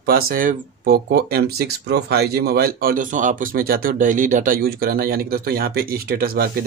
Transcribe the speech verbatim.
पास है Poco M six pro five G mobile और दोस्तों आप उसमें चाहते हो डेली डाटा यूज कराना, यानी कि दोस्तों यहाँ पे स्टेटस बार पे